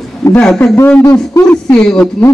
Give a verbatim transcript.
Да, как бы он был в курсе, вот,